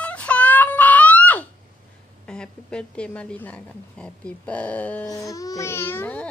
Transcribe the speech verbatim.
Happy birthday มารีนากัน Happy birthday นะ